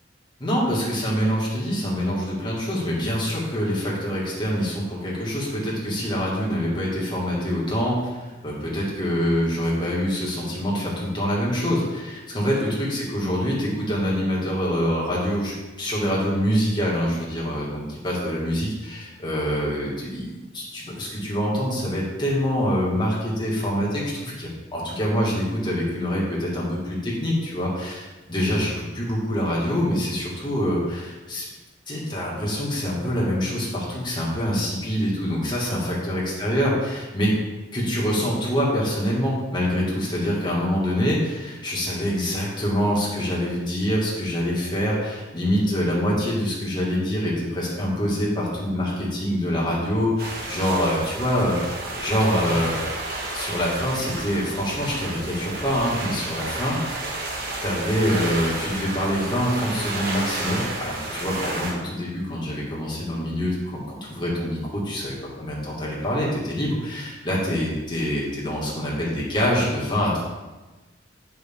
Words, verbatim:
Non, parce que c'est un mélange, je t'ai dit, c'est un mélange de plein de choses, mais bien sûr que les facteurs externes, ils sont pour quelque chose. Peut-être que si la radio n'avait pas été formatée autant, heu, peut-être que j'aurais pas eu ce sentiment de faire tout le temps la même chose. Parce qu'en fait, le truc, c'est qu'aujourd'hui, tu écoutes un animateur, heu, radio ch sur des radios musicales, hein, je veux dire, heu, qui passe de la musique, heu, tu i tu tu ce que tu vas entendre, ça va être tellement, heu, marketé et formaté que je trouve qu'il y a en tout cas, moi, je l'écoute avec une oreille peut-être un peu plus technique, tu vois? Déjà, j'écoute plus beaucoup la radio, mais c'est surtout, heu, c tu sais, tu as l'impression que c'est un peu la même chose partout, que c'est un peu insipide et tout. Donc ça, c'est un facteur extérieur, mais que tu ressens toi personnellement, malgré tout. C'est-à-dire qu'à un moment donné, je savais exactement ce que j'allais dire, ce que j'allais faire. Limite, heu, la moitié de ce que j'allais dire était presque imposé par tout le marketing de la radio. Genre, heu, tu vois, heu, genre, heu, sur la fin, c'était franchement, je caricature pas, hein, mais sur la fin, tu avais, heu, tu devais parler vingt trente secondes maximum. Alors, tu vois, par exemple, au tout début, quand j'avais commencé dans le milieu, quand quand tu ouvrais ton micro, tu savais pas combien de temps tu allais parler, tu étais libre. Là, tu es tu es tu es dans ce qu'on appelle des cages de vingt à